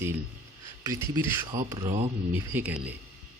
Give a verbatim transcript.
তিল, পৃথিবীর সব রং নিভে গেলে